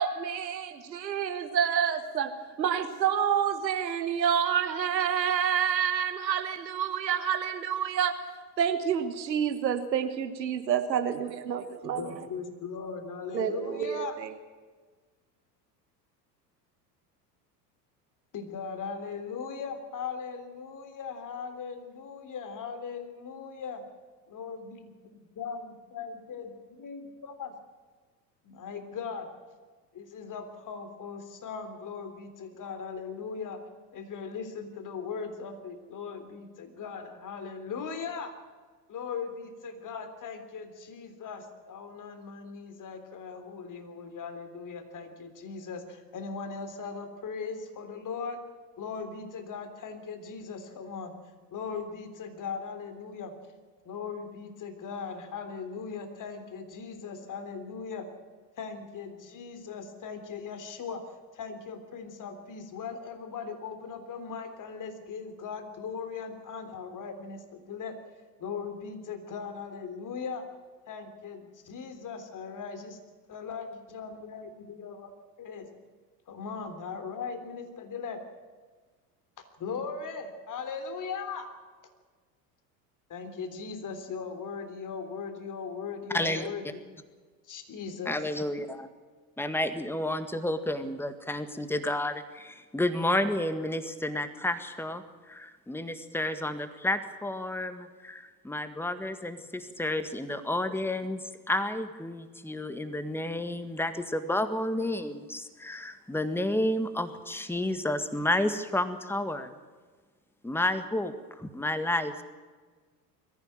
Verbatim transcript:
me, Jesus. My soul's in your hand. Hallelujah, hallelujah. Thank you, Jesus. Thank you, Jesus. Hallelujah. No, hallelujah. God, hallelujah, hallelujah, hallelujah, hallelujah. Lord be to God, thank you, Jesus. My God, this is a powerful song. Glory be to God, hallelujah. If you're listening to the words of it, glory be to God, hallelujah. Glory be to God, thank you, Jesus. Down on my knees I cry, holy, holy, hallelujah, thank you, Jesus. Anyone else have a praise for the Lord? Glory be to God. Thank you, Jesus. Come on. Glory be to God. Hallelujah. Glory be to God. Hallelujah. Thank you, Jesus. Hallelujah. Thank you, Jesus. Thank you, Yeshua. Thank you, Prince of Peace. Well, everybody, open up your mic and let's give God glory and honor. All right, Minister Dillett. Glory be to God. Hallelujah. Thank you, Jesus. All right, Sister John, praise. Come on. All right, Minister Dillett. Glory. Hallelujah. Thank you, Jesus. Your word, your word, your word, your Hallelujah. word. Jesus. Hallelujah. My mic didn't want to open, but thanks be to God. Good morning, Minister Natasha, ministers on the platform, my brothers and sisters in the audience. I greet you in the name that is above all names, the name of Jesus, my strong tower, my hope, my life.